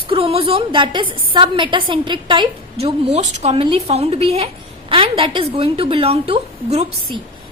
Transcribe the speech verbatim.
chromosome that is submetacentric type, जो most commonly found भी है, and that is going to belong to group C.